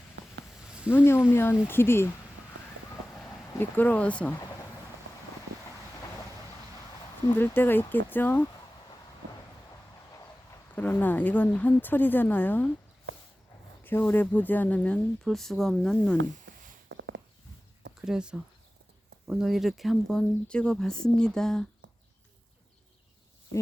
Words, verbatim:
눈이 오면 길이 미끄러워서 힘들 때가 있겠죠. 그러나 이건 한철이잖아요. 겨울에 보지 않으면 볼 수가 없는 눈. 그래서 오늘 이렇게 한번 찍어 봤습니다.